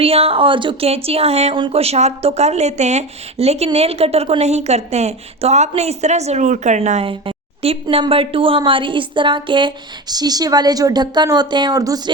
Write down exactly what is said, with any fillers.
और जो कैंचियाँ हैं उनको शार्प तो कर लेते हैं लेकिन नेल कटर को नहीं करते हैं। तो आपने इस तरह ज़रूर करना है। टिप नंबर टू हमारी, इस तरह के शीशे वाले जो ढक्कन होते हैं और दूसरे